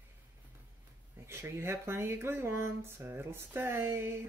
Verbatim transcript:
Make sure you have plenty of glue on so it'll stay.